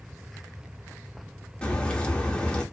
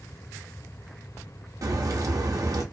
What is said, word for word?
(no speech)